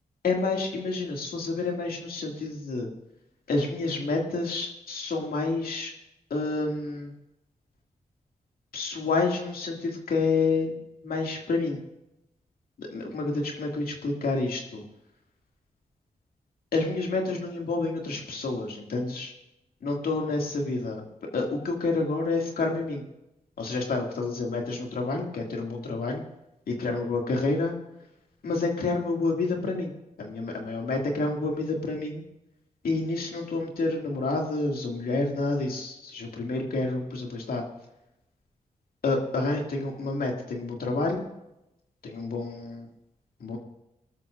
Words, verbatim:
É mais, imagina, se fosse a ver, é mais no sentido de as minhas metas são mais hum, pessoais, no sentido que é mais para mim. Como é que eu tenho- como é que eu ia explicar isto? As minhas metas não envolvem outras pessoas, entendes? Não estou nessa vida. Uh, O que eu quero agora é focar-me em mim. Ou seja, está o que estás a dizer, metas no trabalho, quero ter um bom trabalho e criar uma boa carreira, mas é criar uma boa vida para mim. A minha a maior meta é criar uma boa vida para mim e nisso não estou a meter namoradas ou mulher, nada disso. Ou seja, eu primeiro quero, por exemplo, aí está, uh, arran- tenho uma meta, tenho um bom trabalho, tenho um bom, um bom